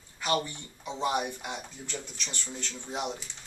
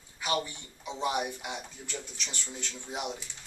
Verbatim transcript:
how we arrive at the objective transformation of reality.